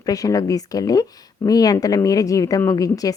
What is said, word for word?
డిప్రెషన్లోకి తీసుకెళ్ళి మీ అంతలో మీరే జీవితం ముగించే